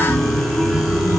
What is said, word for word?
(no speech)